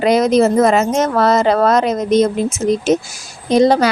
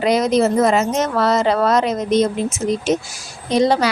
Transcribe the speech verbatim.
ரேவதி வந்து வராங்க. வா வா ரேவதி அப்படின்னு சொல்லிட்டு எல்லாம்